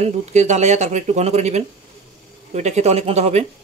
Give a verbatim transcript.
দুধকে জ্বালাইয়া তারপর একটু ঘন করে নেবেন, তো এটা খেতে অনেক মজা হবে।